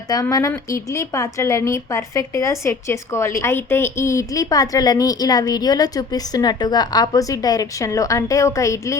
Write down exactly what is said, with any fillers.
మనం ఇడ్లీ పాత్రలని పర్ఫెక్ట్గా సెట్ చేసుకోవాలి. అయితే ఈ ఇడ్లీ పాత్రలని ఇలా వీడియోలో చూపిస్తున్నట్టుగా ఆపోజిట్ డైరెక్షన్లో అంటే ఒక ఇడ్లీ